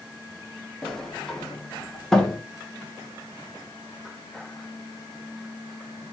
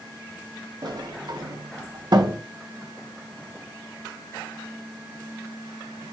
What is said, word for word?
(no speech)